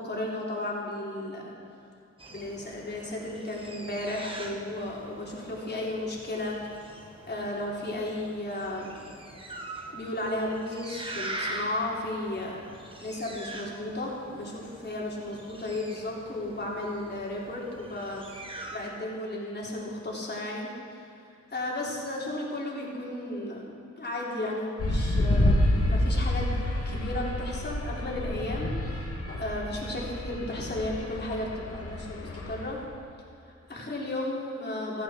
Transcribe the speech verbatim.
قارنها طبعا بالجلسات اللي كانت امبارح، وبشوف لو في اي مشكله، لو في اي بيقول عليها لوزز في الصناعه، في نسب مش مظبوطه، بشوف هي مش مظبوطه ايه بالظبط، وبعمل ريبورت وبقدمه للناس المختصه يعني. بس شغلي كله بيكون عادي يعني، مش مفيش حاجات كبيره بتحصل اغلب الايام، مش مشاكل كتير بتحصل يعني، كل حاجه بتبقى مش مستقره. اخر اليوم